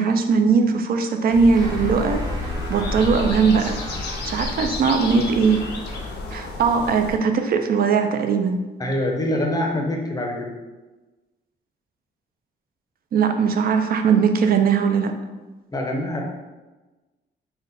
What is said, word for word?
عشمانين في فرصة تانية للقلقة، بطلوا أوهام بقى. مش عارفة اسمها أغنية ايه. اه آه، كانت هتفرق في الوداع تقريبا. ايوه دي اللي غناها احمد مكي بعد كده. لا مش عارفة أحمد مكي غناها ولا لأ. لا غناها.